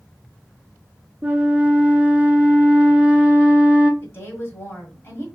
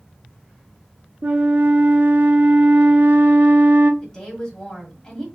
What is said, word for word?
The day was warm, and he